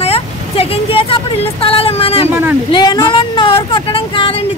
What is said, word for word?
Checking చేసి అప్పుడు ఇళ్ల స్థలాలు ఇవ్వనండి. లేని వాళ్ళని నోరు కొట్టడం కాదండి.